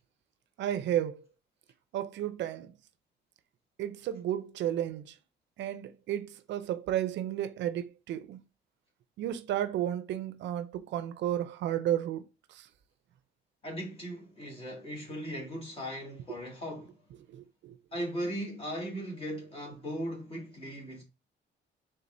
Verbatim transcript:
I have a few times. It's a good challenge and it's a surprisingly addictive. You start wanting uh, to conquer harder routes. Addictive is a, usually a good sign for a hobby. I worry I will get uh, bored quickly with.